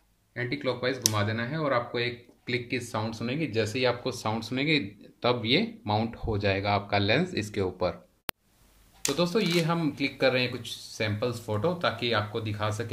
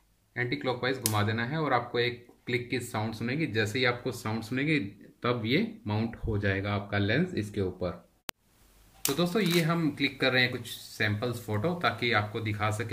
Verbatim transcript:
Anti clockwise घुमा देना है और आपको एक क्लिक की साउंड सुनेगी। जैसे ही आपको साउंड सुनेगी तब ये माउंट हो जाएगा आपका लेंस इसके ऊपर। तो दोस्तों ये हम क्लिक कर रहे हैं कुछ सैंपल्स फोटो ताकि आपको दिखा सके